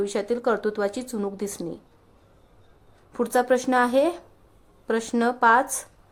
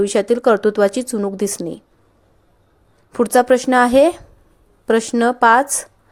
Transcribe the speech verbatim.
आयुष्यातील कर्तृत्वाची चुणूक दिसणे. पुढचा प्रश्न आहे प्रश्न पाच.